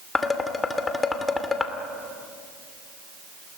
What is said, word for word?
(no speech)